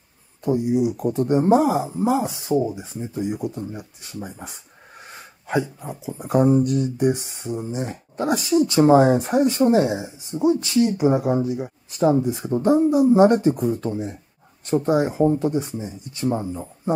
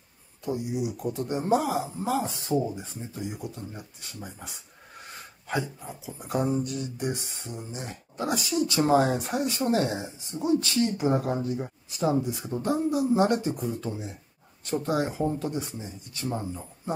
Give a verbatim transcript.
ということで、まあ、まあ、そうですね、ということになってしまいます。はい。まあ、こんな感じですね。新しいいちまんえん、最初ね、すごいチープな感じがしたんですけど、だんだん慣れてくるとね、初対、本当ですね、いちまんの。